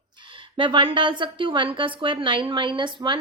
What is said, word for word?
मैं वन डाल सकती हूँ, वन का स्क्वायर नाइन माइनस वन,